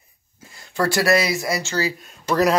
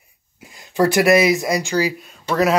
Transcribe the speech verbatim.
For today's entry, we're going to have